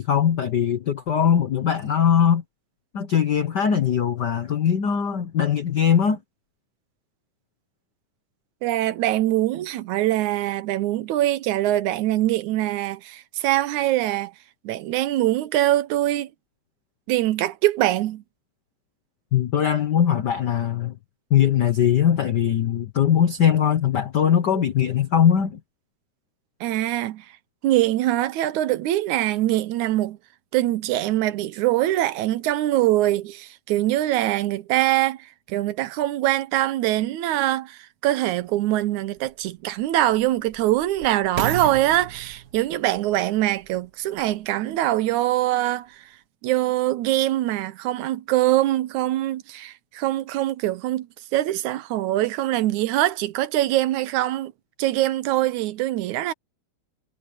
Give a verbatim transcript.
Không, tại vì tôi có một đứa bạn nó nó chơi game khá là nhiều và tôi nghĩ nó đang nghiện game á. Là bạn muốn hỏi là bạn muốn tôi trả lời bạn là nghiện là sao, hay là bạn đang muốn kêu tôi tìm cách giúp bạn? Ừ, tôi đang muốn hỏi bạn là nghiện là gì á, tại vì tôi muốn xem coi thằng bạn tôi nó có bị nghiện hay không á. À, nghiện hả? Theo tôi được biết là nghiện là một tình trạng mà bị rối loạn trong người, kiểu như là người ta kiểu người ta không quan tâm đến ờ, cơ thể của mình, mà người ta chỉ cắm đầu vô một cái thứ nào đó thôi á. Giống như bạn của bạn mà kiểu suốt ngày cắm đầu vô ờ, vô game mà không ăn cơm, không không không kiểu không giao tiếp xã hội, không làm gì hết, chỉ có chơi game hay không chơi game thôi, thì tôi nghĩ đó